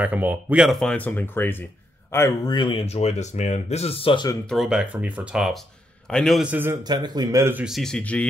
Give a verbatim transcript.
Whack-A-Mole. We got to find something crazy. I really enjoyed this, man. This is such a throwback for me for Topps. I know this isn't technically MetaZoo C C G,